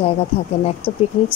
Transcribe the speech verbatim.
জায়গা থাকে না। এক তো পিকনিক